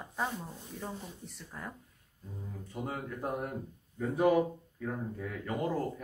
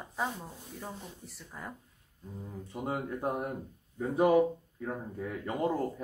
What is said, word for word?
뭐 이런 거 있을까요? 음, 저는 일단은 면접이라는 게 영어로